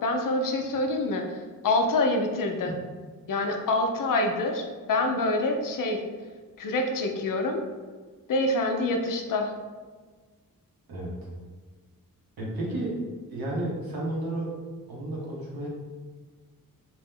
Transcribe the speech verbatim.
Ben sana bir şey söyleyeyim mi? Altı ayı bitirdi. Yani altı aydır ben böyle şey kürek çekiyorum. Beyefendi yatışta. Evet. E peki yani sen bunları onunla konuşmaya